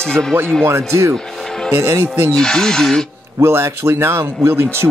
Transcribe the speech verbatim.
of what you want to do, and anything you do do will actually, now I'm wielding two